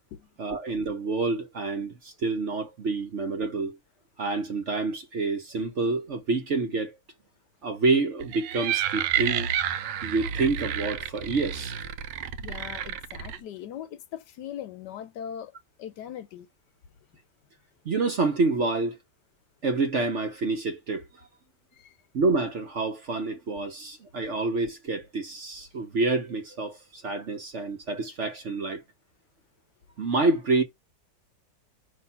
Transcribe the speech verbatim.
uh, in the world and still not be memorable. And sometimes a simple a weekend get away becomes the thing you think about for years. Yeah, exactly. You know, it's the feeling, not the eternity. You know something wild? Every time I finish a trip, no matter how fun it was, I always get this weird mix of sadness and satisfaction. Like my brain